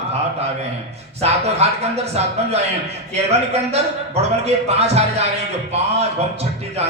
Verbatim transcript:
घाट आ गए हैं। सातों घाट के अंदर सात बन जो आए हैं, केरवन के अंदर बड़वन के पांच हारे जा रहे हैं, जो पांच बम छट्टी जा